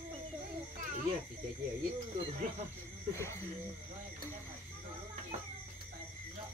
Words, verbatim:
Iya, si Cece itu.